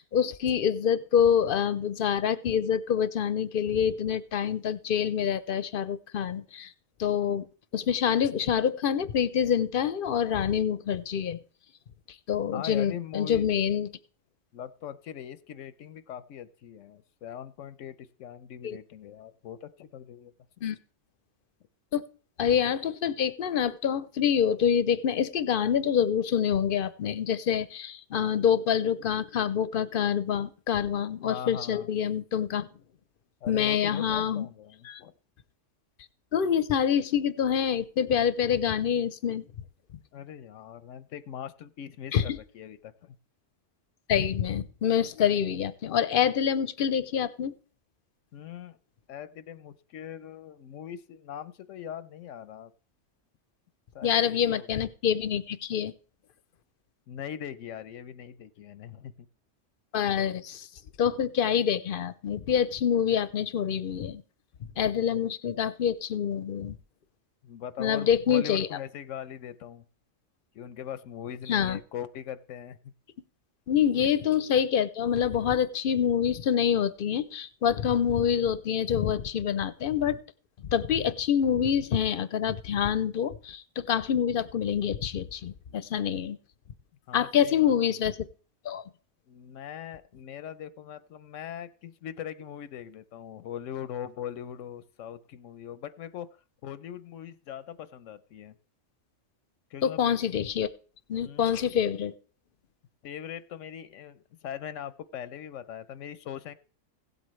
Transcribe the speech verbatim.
उसकी इज्जत को अ, जारा की इज्जत को बचाने के लिए इतने टाइम तक जेल में रहता है शाहरुख खान। तो उसमें शाहरुख शाहरुख खान है, प्रीति जिंटा है और रानी मुखर्जी है। तो हाँ यार, ये जिन जो मूवी मेन। लग तो अच्छी रही है, इसकी रेटिंग भी काफी अच्छी है, सेवन पॉइंट एट इसकी आईएमडीबी रेटिंग है यार, बहुत अच्छी कर रही है। तो अरे यार, तो फिर देखना ना, अब तो आप फ्री हो तो ये देखना। इसके गाने तो जरूर सुने होंगे आपने, जैसे अ, दो पल रुका, ख्वाबों का कारवा कारवां, और हाँ फिर हाँ चल हाँ। दिया तुमका, अरे मैं वो तो मैं यहाँ बहुत हूँ। सॉन्ग है। तो ये सारी इसी के तो हैं, इतने प्यारे प्यारे गाने हैं इसमें। अरे यार, मैंने तो एक मास्टरपीस मिस कर रखी है अभी तक। सही में मिस करी हुई है आपने। और ए दिल है मुश्किल देखी है आपने? हम्म ए दिल मुश्किल मूवी से नाम से तो याद नहीं आ रहा, शायद यार अब ये देखी मत हो। कहना कि ये भी नहीं देखी है। नहीं देखी यार, ये भी नहीं देखी मैंने। बस तो फिर क्या ही देखा है आपने, इतनी अच्छी मूवी आपने छोड़ी हुई है। ए दिल है मुश्किल काफी अच्छी मूवी है, बताओ, मतलब और देखनी बॉलीवुड चाहिए को आप। वैसे ही गाली देता हूँ कि उनके पास मूवीज नहीं है, हाँ, कॉपी करते हैं। नहीं ये तो सही कहते हो, मतलब बहुत अच्छी मूवीज तो नहीं होती हैं, बहुत कम मूवीज होती हैं जो वो अच्छी बनाते हैं, बट तब भी अच्छी मूवीज हैं, अगर आप ध्यान दो तो काफी मूवीज आपको मिलेंगी अच्छी अच्छी, ऐसा नहीं है। हाँ आप सही कैसी बात है। मूवीज वैसे देखते हो? मैं मेरा देखो, मतलब मैं किसी भी तरह की मूवी देख लेता हूँ, हॉलीवुड हो, बॉलीवुड हो, साउथ की मूवी हो, बट मेरे को हॉलीवुड मूवीज ज्यादा पसंद आती है, तो क्योंकि कौन सी देखी है आपने? मैं कौन सी फेवरेट? फेवरेट तो मेरी अ, शायद मैंने आपको पहले भी बताया था, मेरी शॉशैंक